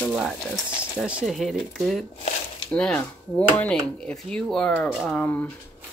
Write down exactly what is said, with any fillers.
A lot. That's, that should hit it good. Now, warning, if you are um,